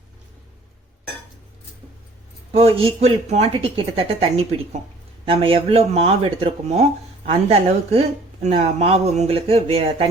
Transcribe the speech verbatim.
இப்போ equal quantity கிட்டத்தட்ட தண்ணி பிடிக்கும். நம்ம எவ்வளோ மாவு எடுத்துருக்கோமோ அந்த அளவுக்கு மாவு உங்களுக்கு தண்ணி